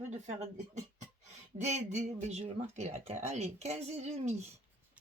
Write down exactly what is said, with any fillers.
de faire des, des, des, des je vais marquer là. Allez, quinze et demi.